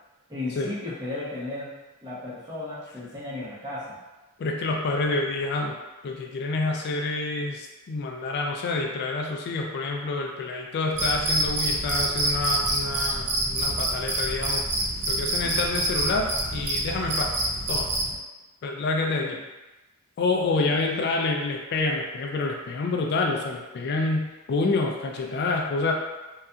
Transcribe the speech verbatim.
principios que debe tener la persona se enseñan en la casa. Pero es que los padres de hoy día lo que quieren es hacer es mandar a, no sé, a distraer a sus hijos. Por ejemplo, el peladito está haciendo bulla, está haciendo una, una, una pataleta, digamos. Lo que hacen es darle el celular y déjame en paz, toma, lárgate de aquí. O, o ya de entrada les, les pegan, les pegan, pero les pegan brutal, o sea, les pegan puños, cachetadas, cosas